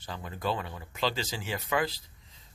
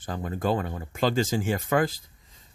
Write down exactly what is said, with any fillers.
So I'm going to go and I'm going to plug this in here first.